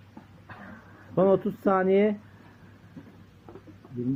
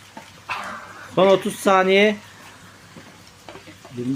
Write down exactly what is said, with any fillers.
Son otuz saniye.